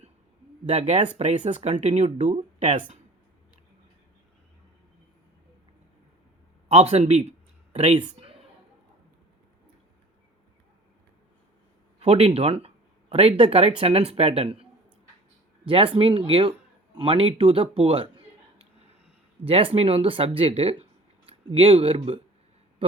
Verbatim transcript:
The gas prices continued to rise. Option B, rise. fourteenth one, write the correct sentence pattern. Jasmine gave money to the poor. Jasmine on the subject, gave verb.